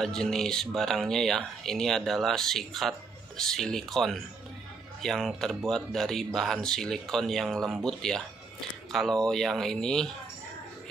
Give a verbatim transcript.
Jenis barangnya ya, ini adalah sikat silikon yang terbuat dari bahan silikon yang lembut ya. Kalau yang ini